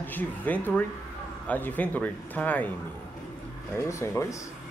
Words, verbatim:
Adventure, Adventure Time. É isso em inglês?